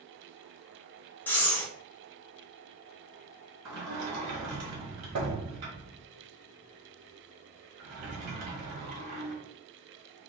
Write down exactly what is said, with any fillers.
(no speech)